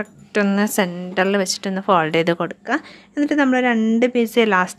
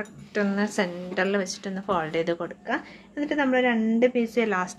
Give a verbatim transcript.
Correct ഒന്ന് സെൻറ്ററിൽ വെച്ചിട്ടൊന്ന് ഫോൾഡ് ചെയ്ത് കൊടുക്കുക. എന്നിട്ട് നമ്മൾ രണ്ട് പീസ് ഇലാസ്റ്റിക്